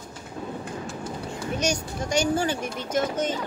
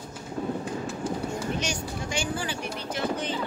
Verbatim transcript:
Bilis, patayin mo, nagbibidyo ako eh.